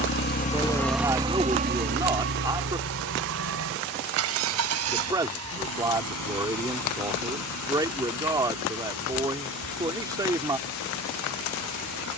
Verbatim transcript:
Whether I go with you or not, I prefer the present, replied the Floridian thoughtfully. Great regard for that boy, for he saved my